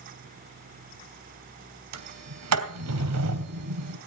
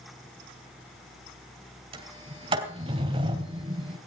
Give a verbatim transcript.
(no speech)